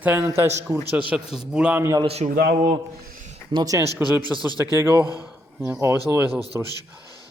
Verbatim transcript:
Ten też, kurczę, szedł z bólami, ale się udało. No ciężko, żeby przez coś takiego... Nie wiem, o, jest, jest ostrość.